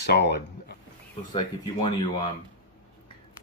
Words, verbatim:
solid. Looks like if you want to um,